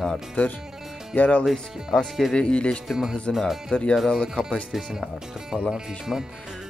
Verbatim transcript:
arttır. Yaralı askeri iyileştirme hızını arttır. Yaralı kapasitesini arttır falan fişman.